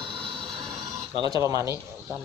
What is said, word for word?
เราก็จะประมาณนี้